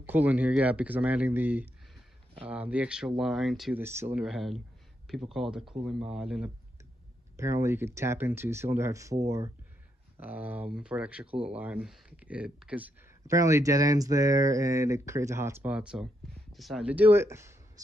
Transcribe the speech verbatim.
coolant here, yeah, because I'm adding the um, the extra line to the cylinder head. People call it the cooling mod, and apparently you could tap into cylinder head four um, for an extra coolant line. It, because apparently it dead ends there and it creates a hot spot, so decided to do it.